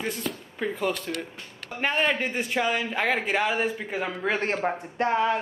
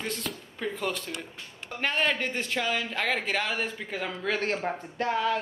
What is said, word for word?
This is pretty close to it. Now that I did this challenge, I gotta get out of this because I'm really about to die.